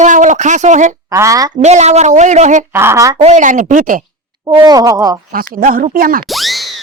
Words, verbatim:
ઓલો ખાસો હે હા બેલા વાળો ઓયડો હે હા હા ઓયડા ને ભીતે ઓહો પાછી દસ રૂપિયા માં